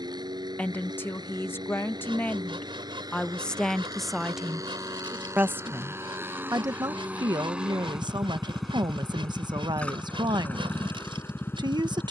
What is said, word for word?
and until he is grown to manhood, I will stand beside him. Trust me, I did not feel nearly so much at home as in Missus O'Reilly's drawing room. To use a